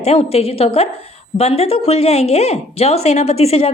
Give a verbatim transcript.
उत्तेजित होकर बंदे तो खुल जाएंगे। जाओ सेनापति से जाकर